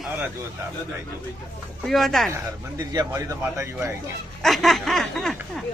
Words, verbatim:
જોરદાર મંદિર જ્યાં મળી તો માતાજી વાય